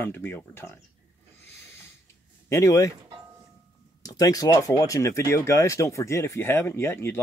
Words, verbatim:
come to me over time. Anyway, thanks a lot for watching the video, guys. Don't forget, if you haven't yet and you'd like